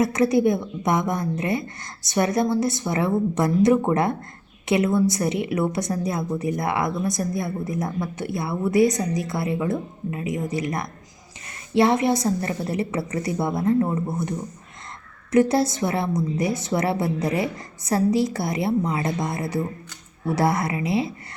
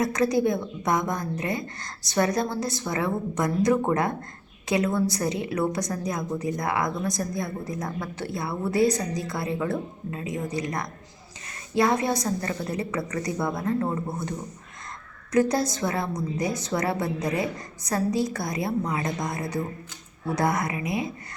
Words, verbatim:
ಪ್ರಕೃತಿ ಭಾವ ಅಂದರೆ ಸ್ವರದ ಮುಂದೆ ಸ್ವರವು ಬಂದರೂ ಕೂಡ ಕೆಲವೊಂದು ಸರಿ ಲೋಪಸಂಧಿ ಆಗೋದಿಲ್ಲ, ಆಗಮ ಸಂಧಿ ಆಗೋದಿಲ್ಲ ಮತ್ತು ಯಾವುದೇ ಸಂಧಿ ಕಾರ್ಯಗಳು ನಡೆಯೋದಿಲ್ಲ. ಯಾವ್ಯಾವ ಸಂದರ್ಭದಲ್ಲಿ ಪ್ರಕೃತಿ ಭಾವನ ನೋಡಬಹುದು? ಪ್ಲುತ ಸ್ವರ ಮುಂದೆ ಸ್ವರ ಬಂದರೆ ಸಂಧಿ ಕಾರ್ಯ ಮಾಡಬಾರದು. ಉದಾಹರಣೆ,